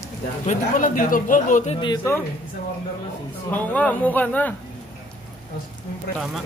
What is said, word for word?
Pwede pala dito po, buti dito. Oo nga, mukha na. Tama.